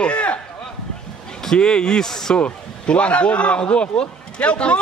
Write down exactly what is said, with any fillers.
Que isso? Tu largou, não largou? É o